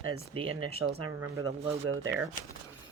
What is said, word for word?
as the initials. I remember the logo there.